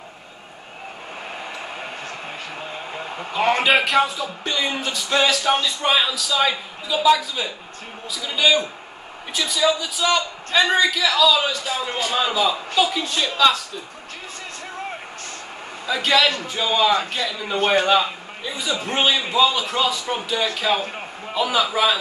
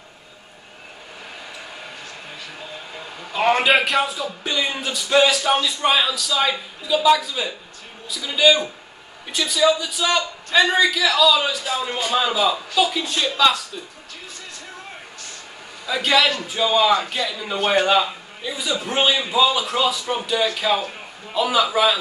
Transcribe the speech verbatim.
Oh, and Dirk Kuyt's got billions of space down this right hand side. He's got bags of it. What's he going to do? He chips it over the top. Enrique. Oh, no, it's down in what I'm on about. Fucking shit bastard. Again, Joe Hart getting in the way of that. It was a brilliant ball across from Dirk Kuyt on that right hand